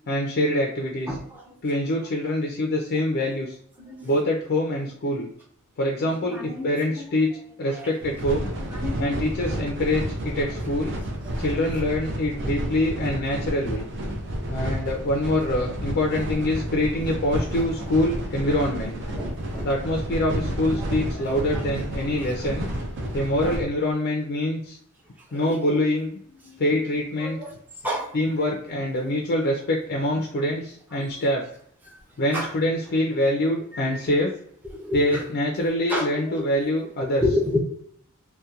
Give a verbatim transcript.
and shared activities to ensure children receive the same values both at home and school. For example, if parents teach respect at home and teachers encourage it at school, children learn it deeply and naturally. And uh, one more uh, important thing is creating a positive school environment. The atmosphere of a school speaks louder than any lesson. A moral environment means no bullying, fair treatment, teamwork, and mutual respect among students and staff. When students feel valued and safe, they naturally learn to value others.